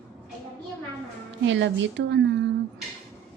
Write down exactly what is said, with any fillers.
I love you, Mama. I love you too, anak.